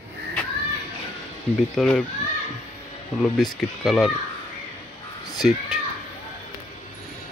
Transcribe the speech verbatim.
ভিতরে হলো biscuit colour seat.